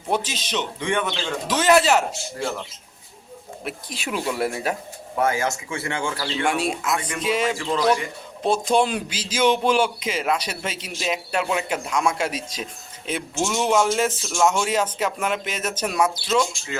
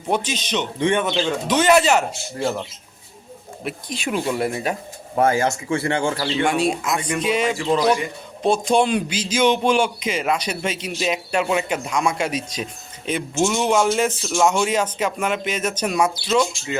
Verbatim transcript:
পঁচিশশো দুই হাজার টাকা দুই হাজার দুই হাজার কি শুরু করলেন এটা ভাই? আজকে কইছি না ঘর খালি মানে আজকে প্রথম ভিডিও উপলক্ষে রাশেদ ভাই কিন্তু একটার পর একটা ধামাকা দিচ্ছে। এই ব্লু ওয়ারলেস লাহোরি আজকে আপনারা পেয়ে যাচ্ছেন মাত্র